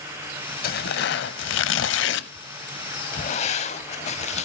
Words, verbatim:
(no speech)